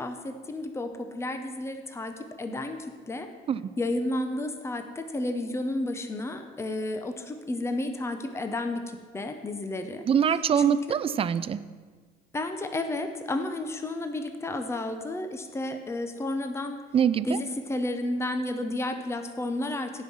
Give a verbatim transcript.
bahsettiğim gibi o popüler dizileri takip eden kitle Hı hı. yayınlandığı saatte televizyonun başına e, oturup izlemeyi takip eden bir kitle dizileri. Bunlar çoğunlukta mı sence? Bence evet ama hani şununla birlikte azaldı. İşte e, sonradan Ne gibi? dizi sitelerinden ya da diğer platformlar artık